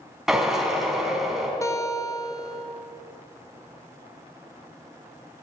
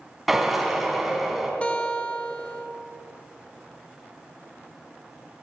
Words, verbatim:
(no speech)